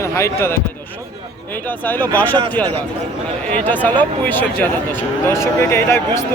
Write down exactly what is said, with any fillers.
হাইটটা দেখাই দর্শক, এইটা চাইলো বাষট্টি হাজার, এইটা চাইলো পঁয়ষট্টি হাজার। দর্শক দর্শক এইটাই বুঝতে